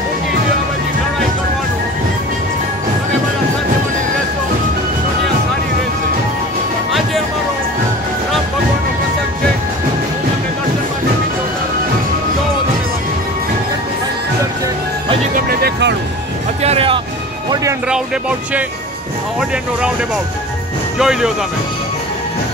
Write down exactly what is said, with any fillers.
હજી તમને દેખાડું અત્યારે આ ઓડિયન રાઉન્ડ એબાઉટ છે. ઓડિયનનો રાઉન્ડ એબાઉટ જોઈ લો તમે.